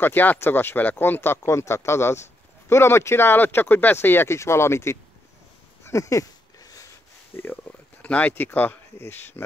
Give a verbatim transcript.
sokat játszogass vele. Kontakt, kontakt, azaz. Tudom, hogy csinálod, csak hogy beszéljek is valamit itt. Jó, Nightica és